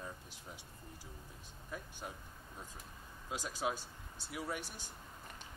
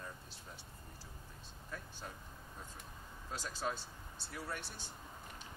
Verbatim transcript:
therapist first before you do all these. Okay, so we'll go through. First exercise is heel raises.